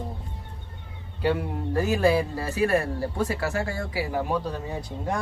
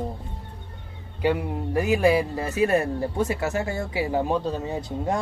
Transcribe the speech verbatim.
Que le di, le, le, así le, le puse casaca yo que la moto terminó de chingar.